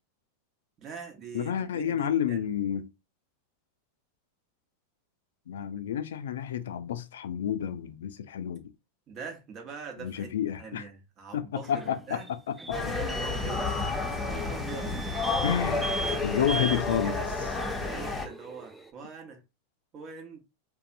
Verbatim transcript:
لا ده ده بقى ايه جميل يا جدا. معلم؟ ما ما جيناش احنا ناحية عباسة حمودة والناس الحلوة دي ده ده بقى ده في حتة وشفيقة. تانية عباس ال- ده. جو هادي خالص. عارف انت اللي هو وانا وانت